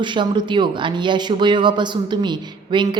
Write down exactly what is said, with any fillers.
पुरुषामृत योग आणि या शुभयोगापासून तुम्ही व्यंकट